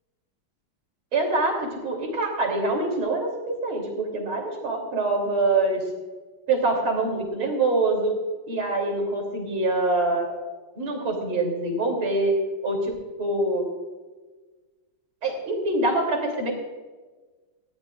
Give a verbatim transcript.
Exato, tipo, e cara, e realmente não era suficiente, porque várias po- provas o pessoal ficava muito nervoso e aí não conseguia não conseguia desenvolver ou tipo, é, enfim, dava pra perceber